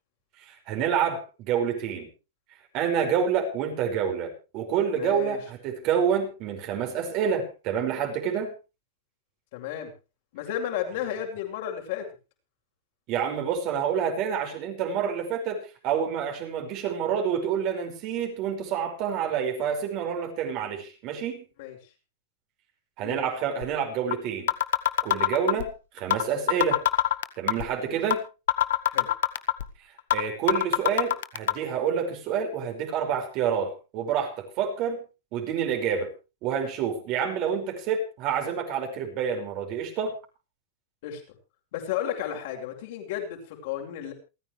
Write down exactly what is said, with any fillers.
هنلعب جولتين، أنا جولة وأنت جولة، وكل جولة ماشي. هتتكون من خمس أسئلة. تمام لحد كده؟ تمام، ما زي ما لعبناها يا ابني المرة اللي فاتت. يا عم بص، أنا هقولها تاني عشان أنت المرة اللي فاتت أو ما عشان ما تجيش المرة دي وتقول لي أنا نسيت وأنت صعبتها عليا، فسيبني أقولها لك تاني معلش. ماشي؟ ماشي. هنلعب خ... هنلعب جولتين، كل جولة خمس أسئلة. تمام لحد كده؟ حلو. آه كل سؤال هدي هقول لك السؤال وهديك أربع اختيارات، وبراحتك فكر واديني الإجابة وهنشوف. يا عم لو أنت كسبت هعزمك على كريباية المرة دي. قشطة؟ قشطة، بس هقول لك على حاجة، ما تيجي نجدد في قوانين اللعبة.